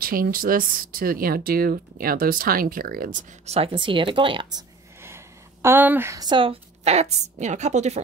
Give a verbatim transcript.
change this to, you know, do, you know, those time periods so I can see at a glance. Um, so that's, you know, a couple different